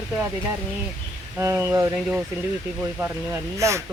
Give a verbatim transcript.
അതിനറിഞ്ഞ് ജോസിൻ്റെ വീട്ടിൽ പോയി പറഞ്ഞു എല്ലായിടത്തും